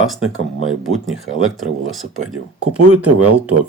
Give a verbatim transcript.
власникам майбутніх електровелосипедів. Купуєте Well Talking.